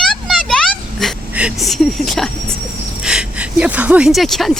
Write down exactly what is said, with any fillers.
Yapmadım. Sinirlendi. Yapamayınca kendi